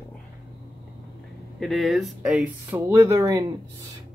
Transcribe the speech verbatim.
It is a Slytherin